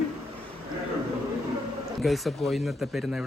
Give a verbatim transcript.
guys, അപ്പോൾ ഇന്നത്തെ പെരുന്നാൾ